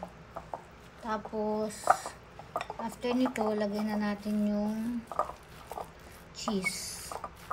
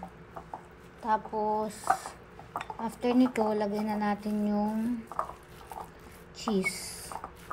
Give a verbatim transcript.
Tapos, after nito, lagay na natin yung cheese.